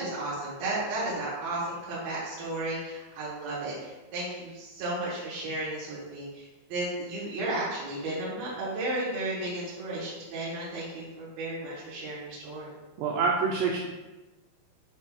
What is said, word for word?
is awesome. That that is an awesome comeback story. I love it. Thank you so much for sharing this with me. Then you you're actually been a, mu- a very very big inspiration today, and I thank you for very much for sharing your story. Well, I appreciate you